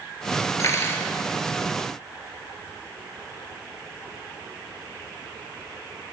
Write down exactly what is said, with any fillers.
(no speech)